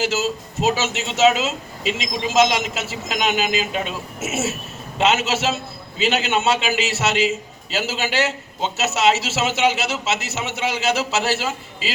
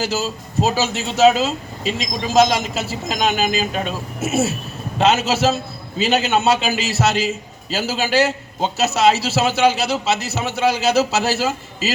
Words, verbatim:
లేదు, ఫోటోలు దిగుతాడు, ఇన్ని కుటుంబాలు అన్ని కలిసిపోయినా అని అంటాడు. దానికోసం వీళ్ళకి నమ్మకండి ఈసారి. ఎందుకంటే ఒక్కసారి ఐదు సంవత్సరాలు కాదు, పది సంవత్సరాలు కాదు, పదహైదు